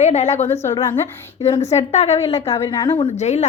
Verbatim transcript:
Dialogue வந்து சொல்கிறாங்க. இது உனக்கு செட் ஆகவே இல்லை காவேரி, நானும் உன் ஜெயிலில்